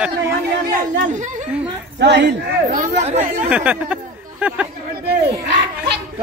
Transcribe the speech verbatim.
Yan, yan, yan, yan. Dahil.